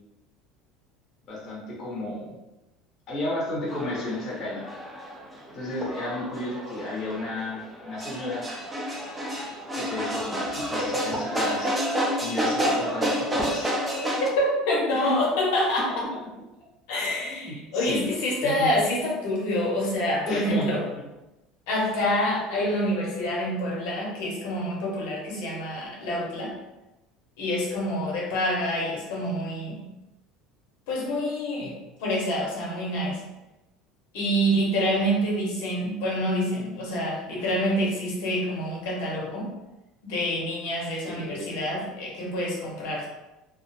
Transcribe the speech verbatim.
bastante como, había bastante conversiones acá, ¿no? Entonces era muy curioso que había una, una señora No. Oye, es que sí sí. está, sí está turbio. O sea, por ejemplo, acá hay una universidad en Puebla que es como muy popular que se llama La UTLA y es como de paga y es como muy, pues muy fresa, o sea, muy nice. Y literalmente dicen, bueno, no dicen, o sea, literalmente existe como un catálogo de niñas de esa universidad eh, que puedes comprar.